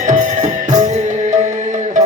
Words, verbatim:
(no speech)